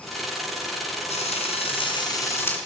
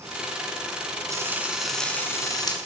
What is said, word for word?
(no speech)